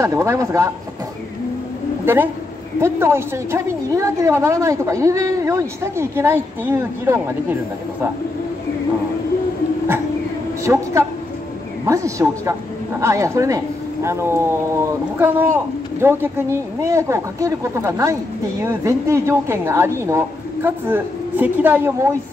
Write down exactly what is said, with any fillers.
なんでございますが、でね、ペットも一緒にキャビンに入れなければならないとか、入れるようにしなきゃいけないっていう議論が出てるんだけどさ、うん、正気かマジ正気か。あ、いや、それね、あのー、他の乗客に迷惑をかけることがないっていう前提条件がありの、かつ席代をもう一